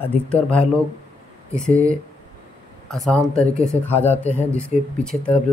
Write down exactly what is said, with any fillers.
अधिकतर भाई लोग इसे आसान तरीके से खा जाते हैं, जिसके पीछे तरफ जो